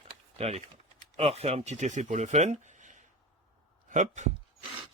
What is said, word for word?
Allez, on va refaire un petit essai pour le fun. Hop.